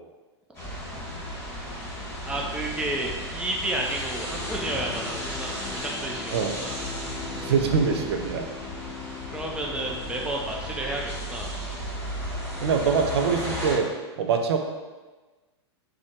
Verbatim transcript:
아 그게 입이 아니고 한 푼이어야만 무장되시겠구나. 어, 무장되시겠구나. 그러면은 매번 마취를 해야겠구나. 그냥 너가 자고 있을 때 어, 마취